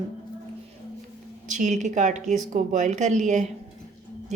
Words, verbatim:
छील के काट के इसको बॉईल कर लिया है।